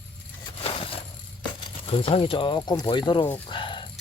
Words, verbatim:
근상이 조금 보이도록